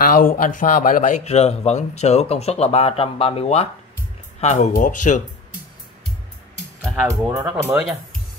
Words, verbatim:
a u Alpha bảy mươi bảy X R vẫn sở hữu công suất là ba trăm ba mươi oát, hai hồi gỗ ốp sườn. Hai hồi gỗ nó rất là mới nha.